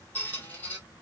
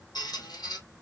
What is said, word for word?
(no speech)